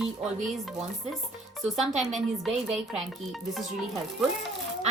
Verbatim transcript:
he always wants this. So sometime when he's very very cranky, this is really helpful.